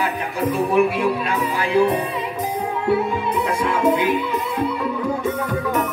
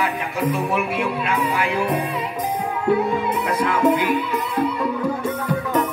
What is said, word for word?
Ketugul ngiyuk nang kayu kesambi